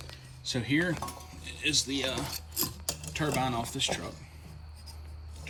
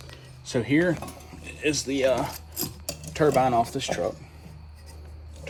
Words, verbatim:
So here is the uh, turbine off this truck.